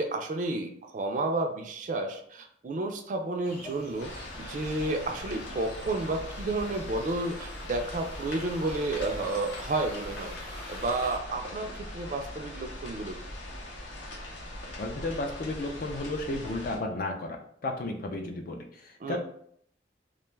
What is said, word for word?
আসলেই ক্ষমা বা বিশ্বাস পুনর্স্থাপনের জন্য যে আসলে কখন বা কি ধরনের বদল দেখা প্রয়োজন বলে আ হয় মনে হয়? বা আপনার ক্ষেত্রে বাস্তবিক লক্ষণগুলো কি? অর্পিতার বাস্তবিক লক্ষণ হলো সেই ভুলটা আবার না করা। প্রাথমিকভাবেই যদি বলি। হুম, কারণ